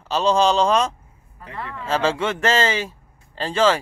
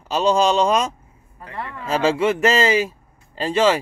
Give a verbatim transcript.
Aloha, aloha. Have a good day. Enjoy.